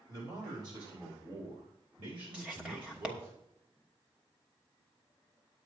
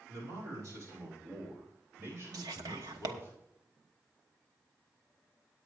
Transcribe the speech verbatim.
In the modern system of war, nations make wealth